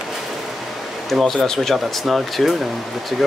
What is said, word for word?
They've also got to switch out that snug too, then good to go.